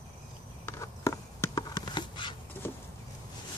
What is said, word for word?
(no speech)